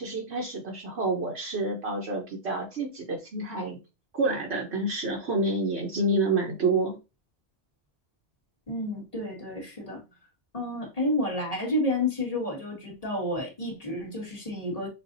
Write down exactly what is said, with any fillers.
就是一开始的时候，我是抱着比较积极的心态过来的，但是后面也经历了蛮多。嗯，对对，是的。嗯，哎，我来这边其实我就知道，我一直就是是一个